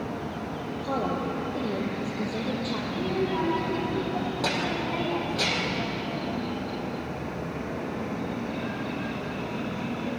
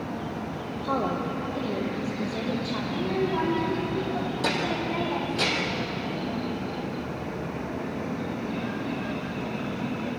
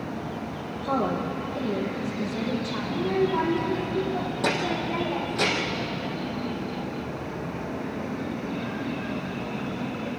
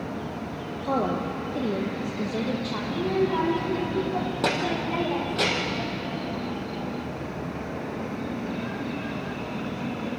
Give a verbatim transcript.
Follow hidden specific chapter.